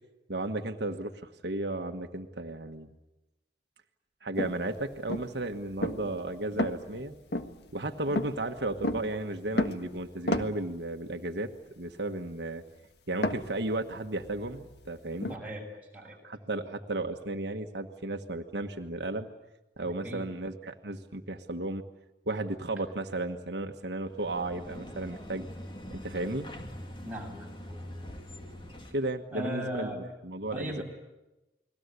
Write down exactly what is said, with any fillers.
لو عندك انت ظروف شخصية، عندك انت يعني حاجة منعتك، او مثلا ان النهاردة اجازة رسمية. وحتى برضه انت عارف الاطباء يعني مش دايما بيبقوا ملتزمين قوي بالاجازات، بسبب ان يعني ممكن في اي وقت حد يحتاجهم، انت فاهمني. صحيح صحيح. حتى حتى لو اسنان، يعني ساعات في ناس ما بتنامش من الالم، او مثلا أكيد. ناس ناس ممكن يحصل لهم واحد يتخبط مثلا، سنانه سنانه تقع، يبقى مثلا محتاج، انت فاهمني. نعم. كده يعني ده بالنسبه آه لموضوع الاجازات. طيب.